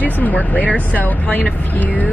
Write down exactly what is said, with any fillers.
do some work later, so probably in a few